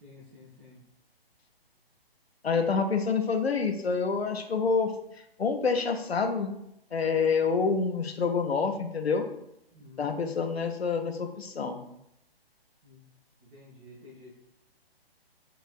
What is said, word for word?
Sim, sim, sim. Aí eu tava pensando em fazer isso. Aí eu acho que eu vou ou um peixe assado, é, ou um estrogonofe, entendeu? Tava Uhum. pensando nessa, nessa opção. Hum, Entendi, entendi.